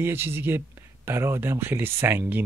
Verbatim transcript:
یه چیزی که برای آدم خیلی سنگین